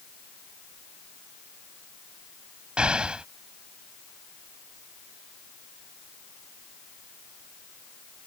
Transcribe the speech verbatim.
(no speech)